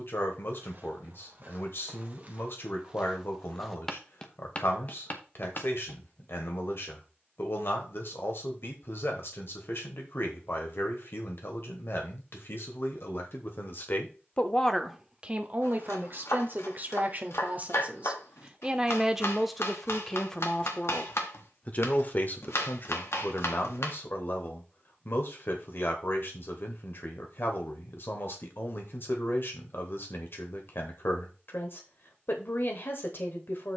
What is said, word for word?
which are of most importance and which seem most to require local knowledge are commerce, taxation, and the militia. But will not this also be possessed in sufficient degree by a very few intelligent men diffusively elected within the state? But water came only from extensive extraction processes, and I imagine most of the food came from off-world. The general face of the country, whether mountainous or level, most fit for the operations of infantry or cavalry, is almost the only consideration of this nature that can occur. Prince, but Brian hesitated before